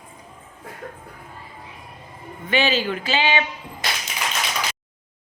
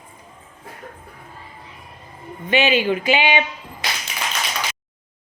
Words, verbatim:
Very good. Clap.